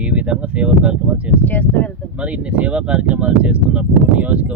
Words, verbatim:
ఈ విధంగా సేవా కార్యక్రమాలు చేస్తూ చేస్తూ వెళ్తాం. మరి ఇన్ని సేవా కార్యక్రమాలు చేస్తున్నప్పుడు నియోజక